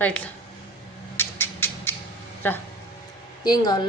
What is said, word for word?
రైట్లా రా ఏం కావాలి